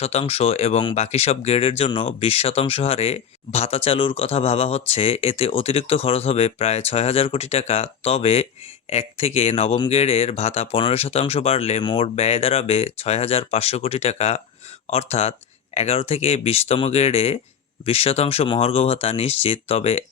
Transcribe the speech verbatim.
শতাংশ এবং বাকি সব গ্রেডের জন্য বিশ শতাংশ হারে ভাতা চালুর কথা ভাবা হচ্ছে। এতে অতিরিক্ত খরচ হবে প্রায় ছয় হাজার কোটি টাকা। তবে এক থেকে নবম গ্রেডের ভাতা পনেরো শতাংশ বাড়লে মোট ব্যয় দাঁড়াবে ছয় হাজার পাঁচশো কোটি টাকা। অর্থাৎ এগারো থেকে বিশতম গ্রেডে বিশ শতাংশ মহার্ঘ ভাতা নিশ্চিত। তবে